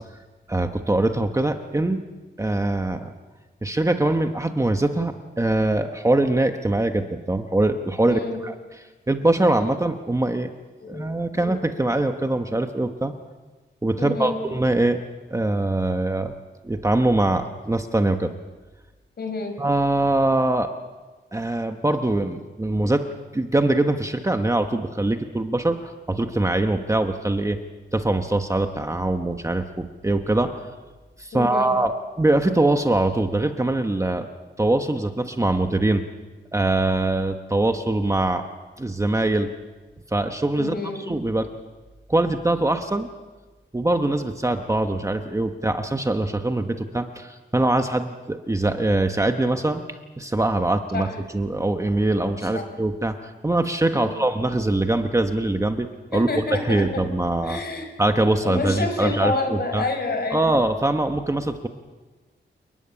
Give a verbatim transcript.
آه كنت قريتها وكده ان آه الشركه كمان من احد مميزاتها آه حوار انها اجتماعيه جدا. تمام، حوار الحوار الاجتماعي. البشر عامه هم ايه، آه كائنات اجتماعيه وكده ومش عارف ايه وبتاع، وبتحب على طول انها ايه، آه يتعاملوا مع ناس تانية وكده. مهم. آه آه برضو من المميزات الجامده جدا في الشركه ان هي على طول بتخليك طول البشر على طول اجتماعيين وبتاع، وبتخلي ايه ترفع مستوى السعاده بتاعهم ومش عارف ايه وكده. مهم. فبيبقى في تواصل على طول. ده غير كمان التواصل ذات نفسه مع المديرين، آه التواصل مع الزمايل. فالشغل ذات مهم. نفسه بيبقى الكواليتي بتاعته احسن، وبرضه الناس بتساعد بعض ومش عارف ايه وبتاع. اصلا ش- لو شغال من البيت وبتاع، فانا لو عايز حد يزا- يساعدني مثلا، لسه بقى هبعت له صح. مسج او ايميل او مش عارف ايه صح. وبتاع. اما انا في الشركه على طول بنغز اللي جنبي كده، زميلي اللي جنبي، اقول له بقول لك ايه، طب ما تعالى كده بص على مش ده، شوف لي تعالى مش عارف الحوار ايه ده، وبتاع. ايوه ايوه. اه فاهمه. ممكن مثلا تكون